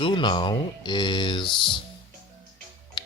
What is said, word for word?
do now is